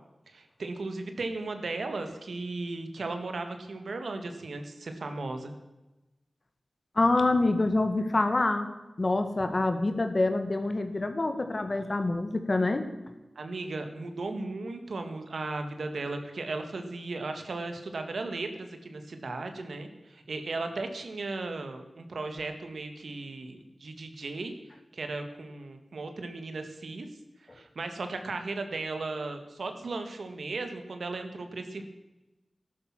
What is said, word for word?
Tem, inclusive tem uma delas que, que ela morava aqui em Uberlândia, assim, antes de ser famosa. Ah, amiga, eu já ouvi falar. Nossa, a vida dela deu uma reviravolta através da música, né? Amiga, mudou muito a, mu- a vida dela, porque ela fazia, eu acho que ela estudava era letras aqui na cidade, né? E ela até tinha um projeto meio que de D J, que era com com uma outra menina cis, mas só que a carreira dela só deslanchou mesmo quando ela entrou para esse